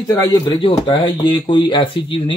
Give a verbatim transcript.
इस तरह ये ब्रिज होता है, ये कोई ऐसी चीज नहीं